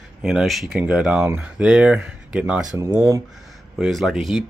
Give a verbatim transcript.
You know, she can go down there, get nice and warm, whereas like a heat